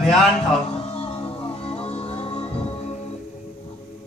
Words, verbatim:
ध्यान ठाओ।